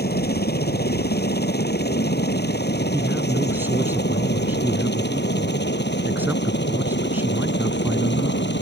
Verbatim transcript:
You have no source of knowledge. You have, except of course that she might have fight enough.